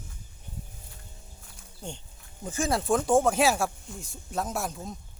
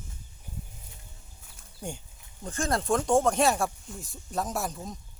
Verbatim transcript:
นี่เมื่อคืนนั้นฝนตกบักแห้งครับนี่หลังบ้านผม